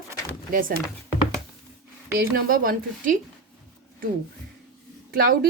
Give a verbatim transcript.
lesson. Page number one fifty-two. Cloudy